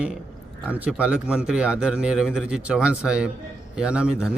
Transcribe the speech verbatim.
आमचे पालकमंत्री आदरणीय रवींद्रजी चव्हाण साहेब यांना मी धन्यवाद